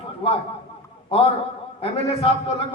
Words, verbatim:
हुआ है और एमएलए साहब तो लगभग